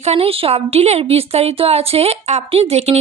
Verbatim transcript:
এখানে সব ডিলের বিস্তারিত আছে, আপনি দেখে নিতে